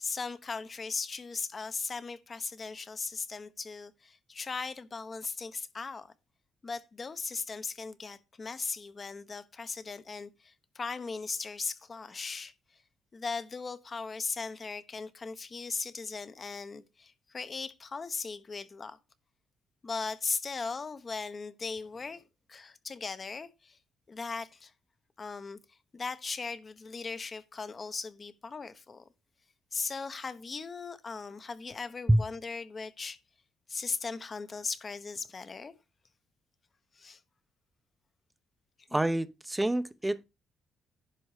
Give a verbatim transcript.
Some countries choose a semi presidential system to try to balance things out, but those systems can get messy when the president and prime ministers clash. The dual power center can confuse citizens and create policy gridlock. But still, when they work together, that um, that shared leadership can also be powerful. So have you um have you ever wondered which system handles crisis better? I think it